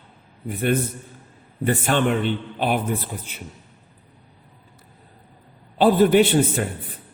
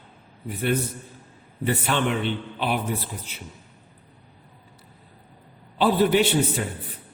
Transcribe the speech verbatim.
This is the summary of this question. Observation strength.